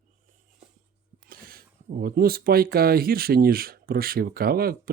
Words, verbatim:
От. Ну, спайка гірше, ніж прошивка, але